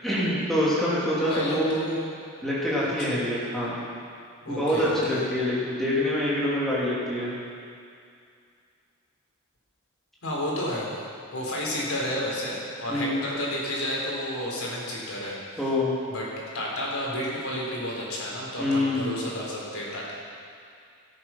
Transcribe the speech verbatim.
तो उसका मैं सोच रहा था वो इलेक्ट्रिक आती है मेरी एक, हाँ। बहुत ओके अच्छी ओके। लगती है, लेकिन देखने में एक नंबर गाड़ी लगती है। हाँ वो तो है, वो वो फाइव सीटर है वैसे। और हम्म। हेक्टर का देखे जाए तो वो सेवन सीटर है। ओ। बट टाटा का बिल्ड क्वालिटी बहुत अच्छा है ना, तो अपन हम्म। भरोसा कर सकते हैं टाटा।